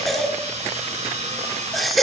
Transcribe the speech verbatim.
(no speech)